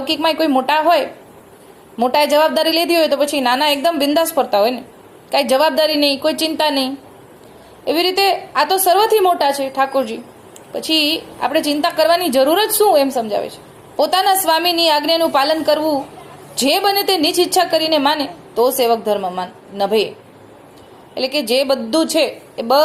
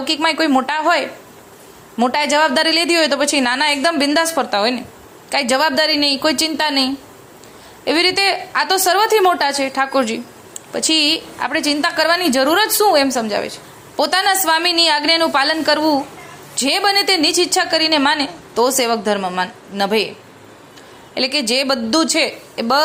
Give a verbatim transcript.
લૌકિકમાં કોઈ મોટા હોય, મોટાએ જવાબદારી લીધી હોય તો પછી નાના એકદમ બિંદાસ ફરતા હોય ને, કાંઈ જવાબદારી નહીં, કોઈ ચિંતા નહીં. એવી રીતે આ તો સર્વથી મોટા છે ઠાકોરજી, પછી આપણે ચિંતા કરવાની જરૂર જ શું એમ સમજાવે છે. પોતાના સ્વામીની આજ્ઞાનું પાલન કરવું, જે બને તે નીચ ઈચ્છા કરીને માને તો સેવક ધર્મ માન નભે. એટલે કે જે બધું છે એ